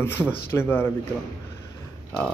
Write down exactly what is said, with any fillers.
ஃபஸ்ட்லேருந்து ஆரம்பிக்கலாம்.